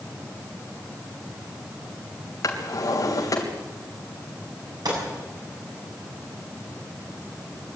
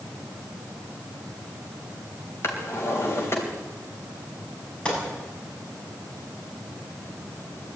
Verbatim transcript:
(no speech)